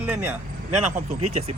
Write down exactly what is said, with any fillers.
เนี่ยเนี่ยแนะนำความสูงที่เจ็ดสิบ